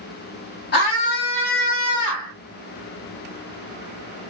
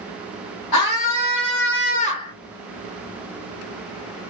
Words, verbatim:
(no speech)